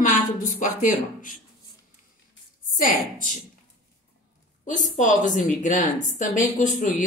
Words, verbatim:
formato dos quarteirões. Sete. Os povos imigrantes também construíram